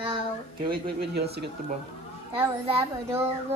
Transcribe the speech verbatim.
No. Okay, wait, wait, wait. He wants to get the ball. That was Apple.